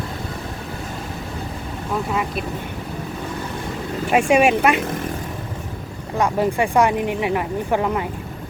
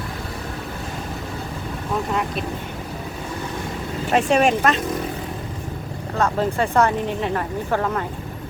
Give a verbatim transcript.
ของหากินไปเซเว่นปะหลับเบิ่งซอยๆนิดๆหน่อยๆมีผลไม้